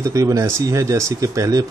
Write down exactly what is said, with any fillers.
तकरीबन ऐसी है जैसे कि पहले